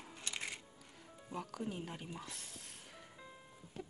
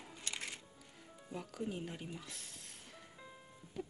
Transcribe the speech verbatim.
枠になります。